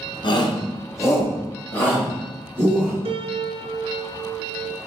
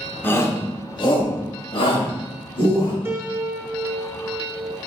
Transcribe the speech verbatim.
(no speech)